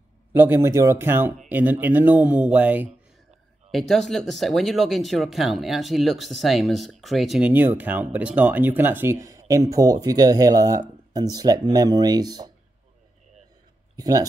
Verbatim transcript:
log in with your account in the, in the normal way. It does look the same. When you log into your account, it actually looks the same as creating a new account, but it's not. And you can actually import, if you go here like that and select memories, you can actually